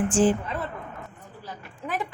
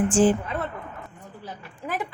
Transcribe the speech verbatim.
যে